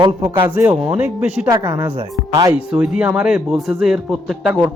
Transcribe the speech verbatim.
অল্প কাজেও অনেক বেশি টাকা আনা যায়। ভাই সৌদি আমারে বলছে যে এর প্রত্যেকটা ঘর